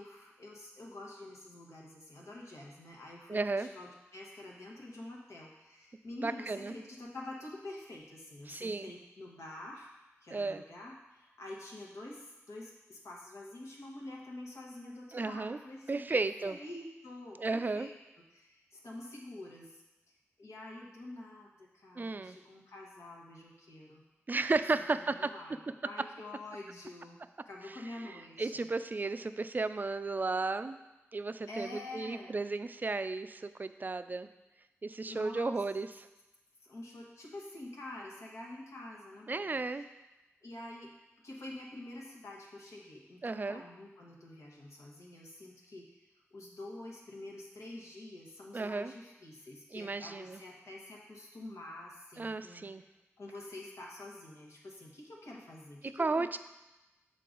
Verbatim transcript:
Eu s eu gosto de ir nesses lugares, assim, eu adoro jazz, né, aí eu fui num Aham. festival de jazz que era dentro de um hotel. Menina, você Bacana. acredita, estava tudo perfeito, assim, eu Sim. sentei no bar, que era o meu Hã. lugar, aí tinha dois dois espaços vazios, tinha uma mulher também sozinha do outro lado, eu Aham. falei assim: Perfeito. "Perfeito, Aham. perfeito, estamos seguras". E aí do nada, cara, Hum. chegou um casal beijoqueiro e sentou do meu lado. Ai que ódio, acabou com a minha E tipo noite. assim, eles super se amando lá, e você tendo que É. presenciar isso, coitada. Esse show de Nossa, horrores. um show tipo assim, cara, se agarra em casa, não pode. É. E aí que foi minha primeira cidade que eu cheguei, então Aham. pra mim, quando eu tô viajando sozinha, eu sinto que os dois primeiros três dias são os mais Aham. difíceis, que é pra Imagino. você até se acostumar, assim, Ah, com sim. com você estar sozinha, tipo assim: "Que que eu quero fazer? E Que que eu qual a vou" roti